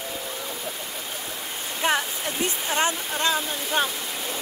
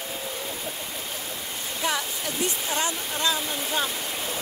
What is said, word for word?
At least run, run and jump.